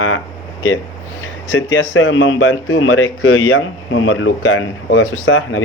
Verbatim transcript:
Okey. Sentiasa membantu mereka yang memerlukan. Orang susah Nabi